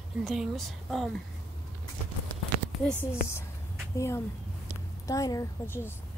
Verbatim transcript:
and things. Um, this is the um diner, which is